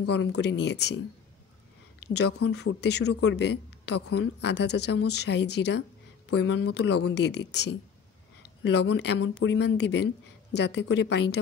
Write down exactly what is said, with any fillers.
গরম করে নিয়েছি। যখন ফুটতে শুরু করবে তখন আধা চা চামচ শাহি জিরা, পরিমাণ মতো লবণ দিয়ে দিচ্ছি। লবণ এমন পরিমাণ দিবেন যাতে করে পানিটা